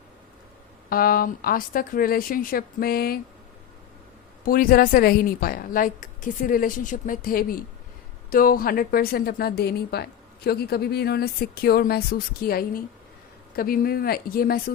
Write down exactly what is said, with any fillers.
um, आज तक relationship में पूरी तरह से रह ही नहीं पाया. लाइक like, किसी रिलेशनशिप में थे भी तो हंड्रेड परसेंट अपना दे नहीं पाए, क्योंकि कभी भी इन्होंने सिक्योर महसूस किया ही नहीं. कभी भी मैं ये महसूस